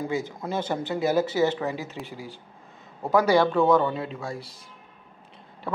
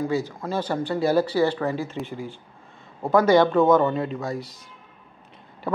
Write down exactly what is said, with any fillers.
language on your Samsung Galaxy S twenty-three series. Open the app drawer on your device.